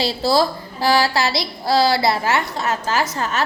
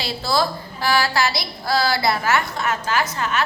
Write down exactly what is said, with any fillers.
yaitu uh, tarik uh, darah ke atas saat